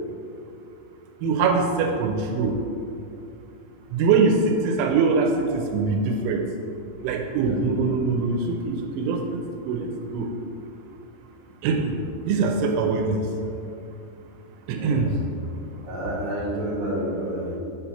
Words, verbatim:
You have this self-control. The way you see things and the way other see things will be different. Like, oh no, no, no, no, no, it's okay, it's okay, just let it go, let it go. These are self-awareness. Uh, I enjoy that.